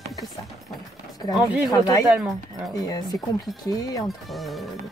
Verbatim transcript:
plus que ça. Voilà. Parce que là, en vivre travail, totalement. Alors, et euh, c'est compliqué entre euh, le